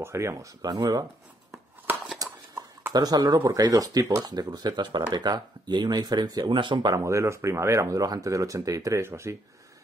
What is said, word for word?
Cogeríamos la nueva. Daros al loro porque hay dos tipos de crucetas para P K y hay una diferencia. Unas son para modelos primavera, modelos antes del ochenta y tres o así,